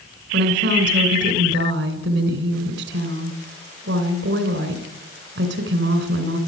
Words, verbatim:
When I found Toby didn't die the minute he reached town, why, boy-like, I took him off my mom's